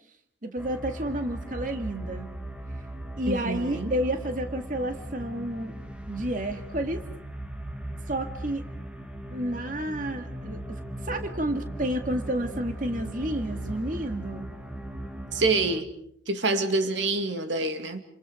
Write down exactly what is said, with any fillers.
Depois eu até te mando a música, ela é linda. E uhum. aí eu ia fazer a constelação de Hércules, só que na... Sabe quando tem a constelação e tem as linhas unindo? Sei, que faz o desenho daí, né?